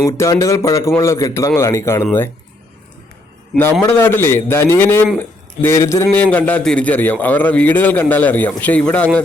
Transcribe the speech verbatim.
നൂറ്റാണ്ടുകൾ പഴക്കമുള്ള കെട്ടിടങ്ങളാണ് ഈ കാണുന്നത്. നമ്മുടെ നാട്ടിലെ ധനികനെയും ദരിദ്രനെയും കണ്ടാൽ തിരിച്ചറിയാം, അവരുടെ വീടുകൾ കണ്ടാലേ അറിയാം. പക്ഷെ ഇവിടെ അങ്ങനെ